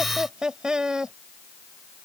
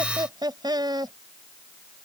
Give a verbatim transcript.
(no speech)